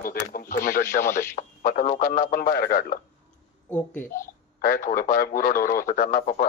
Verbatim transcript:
होते एकदम कमी गड्ड्यामध्ये, मग त्या लोकांना आपण बाहेर काढलं. ओके. काय थोडेफार गुरंढोरं होतं त्यांना